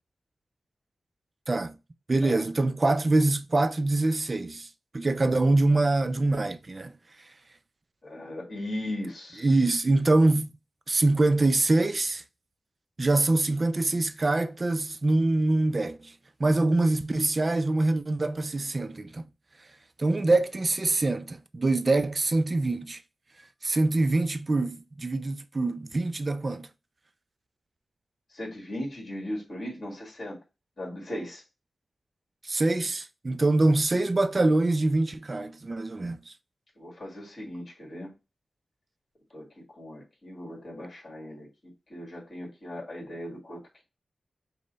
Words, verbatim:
Tá, beleza. Então, quatro vezes quatro, dezesseis. Porque é cada um de uma de um naipe, né? Ah, isso. Isso. Então, cinquenta e seis já são cinquenta e seis cartas num, num deck. Mais algumas especiais, vamos arredondar para sessenta, então. Então, um deck tem sessenta, dois decks, cento e vinte. cento e vinte por, divididos por vinte dá quanto? cento e vinte divididos por vinte, não, sessenta. Dá seis. seis? Então dão seis batalhões de vinte cartas, mais ou menos. Eu vou fazer o seguinte, quer ver? Eu tô aqui com o arquivo, vou até baixar ele aqui, porque eu já tenho aqui a, a ideia do quanto que